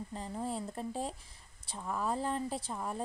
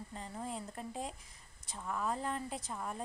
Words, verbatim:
అనుకుంటున్నాను. ఎందుకంటే చాలా అంటే చాలా